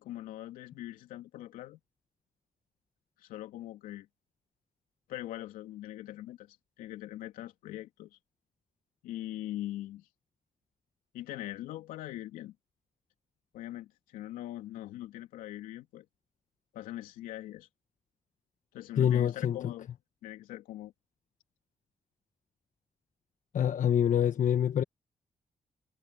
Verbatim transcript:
como no desvivirse tanto por la plata, solo como que, pero igual, o sea, uno tiene que tener metas, tiene que tener metas, proyectos y, y tenerlo para vivir bien, obviamente. Si uno no, no, no tiene para vivir bien, pues pasa necesidades y eso. Entonces uno Sí, tiene que no, estar siento cómodo, que tiene que estar cómodo. a, a mí una vez me, me pareció